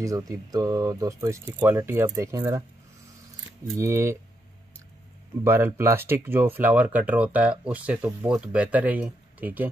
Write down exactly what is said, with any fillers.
चीज़ होती। तो दोस्तों इसकी क्वालिटी आप देखें ज़रा, ये बहरहाल प्लास्टिक जो फ्लावर कटर होता है उससे तो बहुत बेहतर है ये, ठीक है।